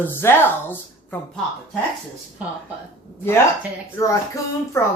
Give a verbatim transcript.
Gazelles from Papa, Texas. Papa. Papa yep. Texas. Raccoon from